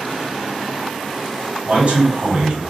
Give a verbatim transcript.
Y two point